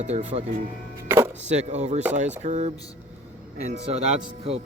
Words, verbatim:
They're fucking sick oversized curbs, and so that's Cope